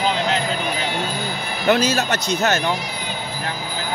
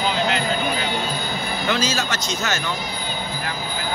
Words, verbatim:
พ่อกับแม่ช่วยดูเนี่ยแล้ววันนี้รับอาชีพเท่าไหร่น้อง